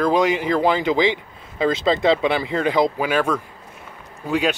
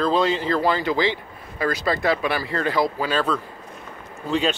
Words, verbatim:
You're willing, you're wanting to wait, I respect that, but I'm here to help whenever we get